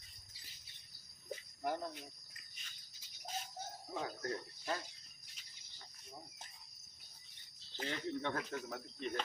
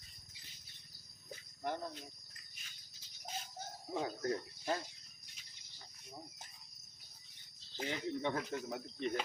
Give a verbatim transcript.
Mana ya? Wah, itu. Hah? Saya sih nggak pernah sama dia.